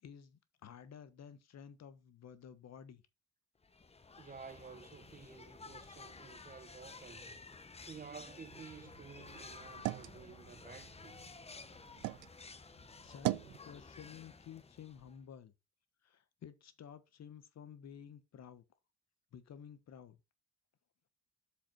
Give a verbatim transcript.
is harder than strength of b- the body. Yeah, I also think in questions themselves often. We ask if he is doing enough or doing the right thing. Self questioning keeps him humble. It stops him from being proud, becoming proud.